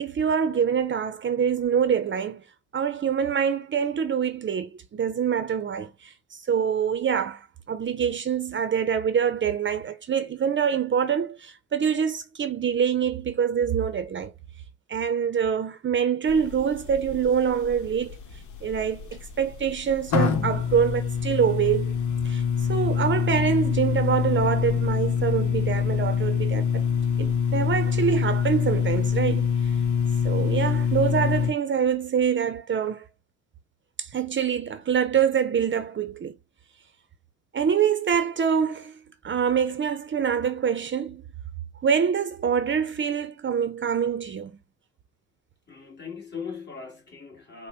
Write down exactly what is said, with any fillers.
If you are given a task and there is no deadline, our human mind tend to do it late. Doesn't matter why. So yeah, obligations are there that without deadlines. Actually, even though important, but you just keep delaying it because there's no deadline. And uh, mental rules that you no longer lead, right? Expectations you have outgrown but still obey. So our parents dreamed about a lot that my son would be that, my daughter would be that, but it never actually happens sometimes, right? So yeah, those are the things I would say that um, actually the clutters that build up quickly. Anyways, that uh, uh, makes me ask you another question. When does order feel coming coming to you? Mm, thank you so much for asking. Uh,